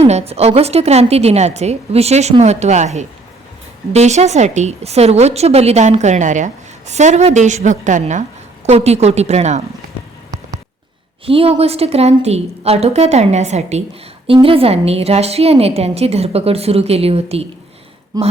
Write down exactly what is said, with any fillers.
म्हणूनच ऑगस्ट क्रांती दिनाचे विशेष महत्त्व आहे. देशासाठी सर्वोच्च बलिदान करणाऱ्या सर्व देशभक्तांना कोटी कोटी प्रणाम. ही ऑगस्ट क्रांती आटोक्यात आणण्यासाठी इंग्रजांनी राष्ट्रीय नेत्यांची धरपकड सुरू केली होती.